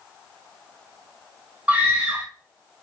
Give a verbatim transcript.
(no speech)